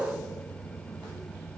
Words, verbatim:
(no speech)